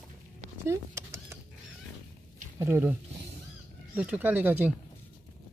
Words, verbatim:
Aduh, aduh. Lucu kali kau, Cing.